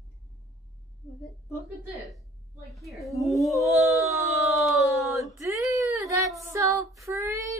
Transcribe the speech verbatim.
Look at this. Like here. Whoa, dude, that's so pretty.